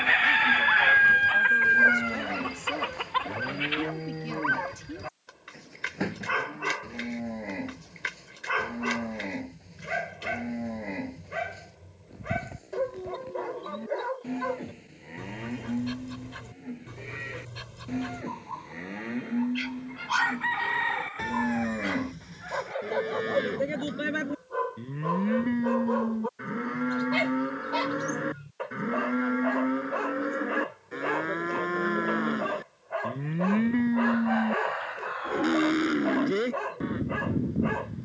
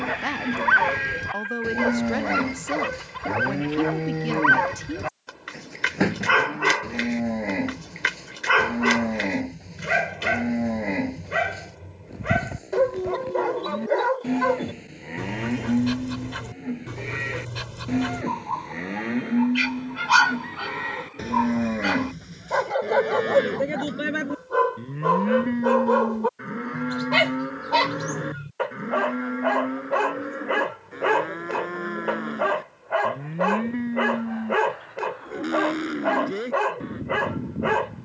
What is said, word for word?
that, although it is dreadfully safe when people begin by teasing.